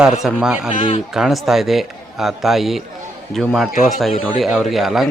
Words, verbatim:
ಅರಸಮ್ಮ ಅಲ್ಲಿ ಕಾಣಿಸ್ತಾ ಇದೆ. ಆ ತಾಯಿ ಜೂಮ್ ಮಾಡಿ ತೋರಿಸ್ತಾ ಇದೆ ನೋಡಿ. ಅವರಿಗೆ ಅಲಂಕಾರ